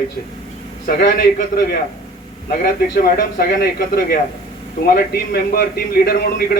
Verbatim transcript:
सगळ्यांनी एकत्र घ्या. नगराध्यक्ष मॅडम, सगळ्यांना एकत्र घ्या. तुम्हाला टीम मेंबर टीम लीडर म्हणून इकडे